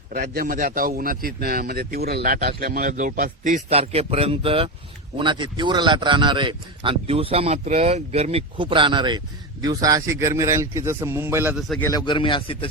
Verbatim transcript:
राज्यामध्ये आता उन्हाची म्हणजे तीव्र लाट असल्यामुळे जवळपास तीस तारखेपर्यंत उन्हाची तीव्र लाट राहणार आहे आणि दिवसा मात्र गरमी खूप राहणार आहे. दिवसा अशी गरमी राहील की जसं मुंबईला जसं गेल्यावर गरमी असते